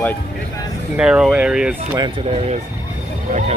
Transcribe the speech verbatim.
like narrow areas, slanted areas. I kind